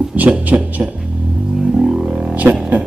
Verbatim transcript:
Check, check, check. Check, check.